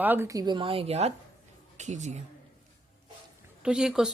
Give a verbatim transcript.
बाघ की विमाएं ज्ञात कीजिए। तो ये